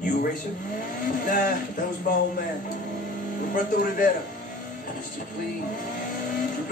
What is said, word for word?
You a racer? Nah, that was my old man. Roberto Rivera. Mister Clean.